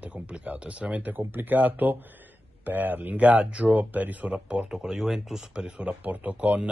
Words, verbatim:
complicato, estremamente complicato per l'ingaggio, per il suo rapporto con la Juventus, per il suo rapporto con